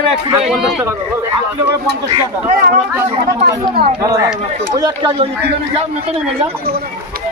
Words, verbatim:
পঞ্চাশ টাকা